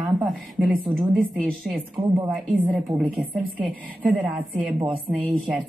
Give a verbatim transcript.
kampa bili su džudisti iz šest klubova iz Republike Srpske, Federacije Bosne i Hercegovine.